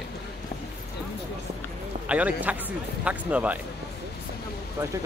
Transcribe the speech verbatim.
Ioniq Taxen dabei. Zwei Stück.